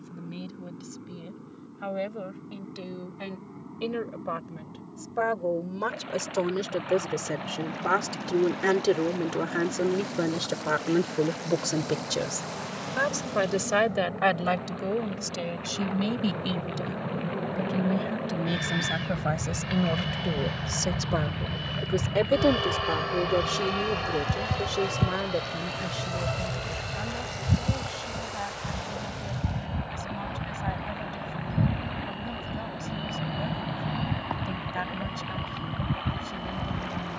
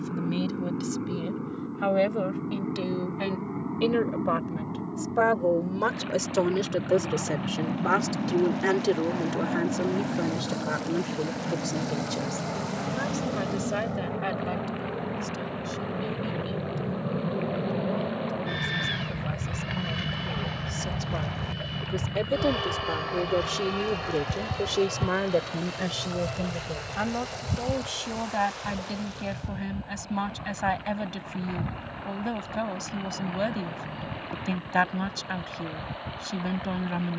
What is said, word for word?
the maid who had disappeared, however, into an inner apartment. Spargo, much astonished at this reception, passed through an anteroom into a handsomely furnished apartment full of books and pictures. Perhaps if I decide that I'd like to go on the stage, you may be able to help me. But you may have to make some sacrifices in order to do it, said Spargo. It was evident to Spargo that she knew Breton, for she smiled at him as she opened the door. I'm not so sure that I didn't care for him as much as I ever did for you, although, of course, he was unworthy of you. I think that much out here, she went on grumbling.